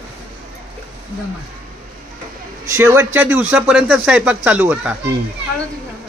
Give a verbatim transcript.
शेवटच्या दिवसापर्यंत स्वयंपाक चालू होता.